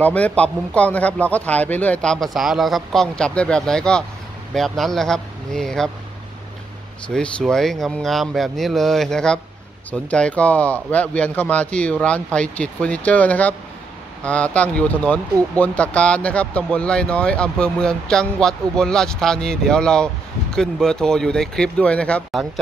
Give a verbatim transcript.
เราไม่ได้ปรับมุมกล้องนะครับเราก็ถ่ายไปเรื่อยตามภาษาเราครับกล้องจับได้แบบไหนก็แบบนั้นแหละครับนี่ครับสวยๆงามๆแบบนี้เลยนะครับสนใจก็แวะเวียนเข้ามาที่ร้านไพจิตเฟอร์นิเจอร์นะครับตั้งอยู่ถนนอุบลตะการนะครับตำบลไร่น้อยอำเภอเมืองจังหวัดอุบลราชธานีเดี๋ยวเราขึ้นเบอร์โทรอยู่ในคลิปด้วยนะครับหลังจาก